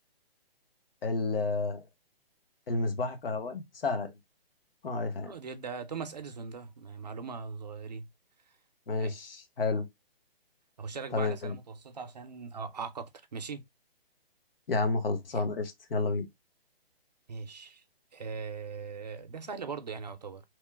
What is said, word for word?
ال- المصباح الكهربائي سهلة، اه عارفها آه، يعني. دي ده توماس اديسون ده، معلومه صغيرين. ماشي. ماشي حلو. هخش لك بقى على تمام اسئله كده. متوسطه عشان اوقعك اكتر، ماشي. يا عم خلصانة قشطة، يلا بينا. ماشي. آه ده سهل برضه يعني يعتبر.